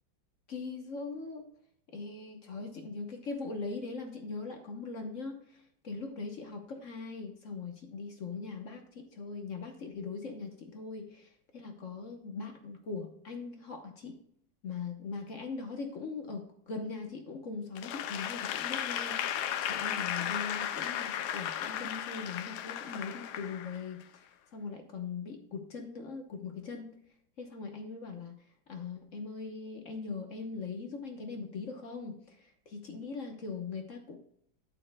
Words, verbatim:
Kỳ dữ. Ê, trời ơi, chị nhớ cái cái vụ lấy đấy làm chị nhớ lại có một lần nhá. Cái lúc đấy chị học cấp hai xong rồi chị đi xuống nhà bác chị chơi. Nhà bác chị thì đối diện nhà chị thôi. Thế là có bạn của anh họ chị, mà mà cái anh đó thì cũng ở gần nhà chị, cũng cùng xóm chị, thì nó cũng biết nhau. Thế là cũng kiểu cũng chân chơi đến học cũng mới đi tù về, xong rồi lại còn bị cụt chân nữa, cụt một cái chân. Thế xong rồi anh mới bảo là à, em ơi anh nhờ em lấy giúp anh cái này một tí được không. Thì chị nghĩ là kiểu người ta cũng